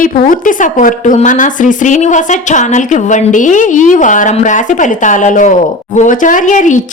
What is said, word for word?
మీ పూర్తి సపోర్టు మన శ్రీ శ్రీనివాస ఛానల్ కి ఇవ్వండి. ఈ వారం రాశి ఫలితాలలో గోచార్య రీత్యా